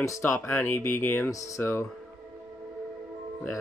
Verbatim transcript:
Stop any E B games, so yeah.